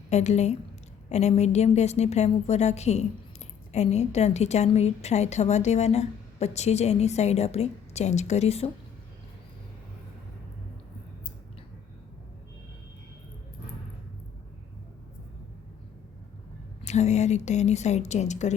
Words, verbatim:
એટલે એને મીડિયમ ગેસની ફ્લેમ ઉપર રાખી એને ત્રણથી ચાર મિનિટ ફ્રાય થવા દેવાના. પછી જ એની સાઈડ આપણે ચેન્જ કરીશું. હવે આ રીતે એની સાઈડ ચેન્જ કરી